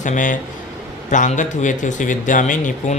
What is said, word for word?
समय प्रांगत हुए थे उसी विद्या में निपुण